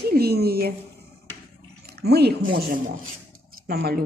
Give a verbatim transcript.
І лінії. Ми їх можемо намалювати